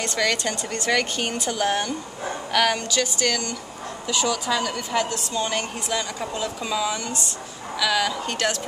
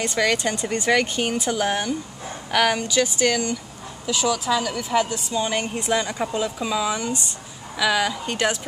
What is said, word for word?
He's very attentive, he's very keen to learn. Um, just in the short time that we've had this morning, he's learnt a couple of commands. Uh, he does